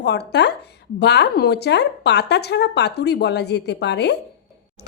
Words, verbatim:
ভর্তা বা মোচার পাতা ছাড়া পাতুরি বলা যেতে পারে।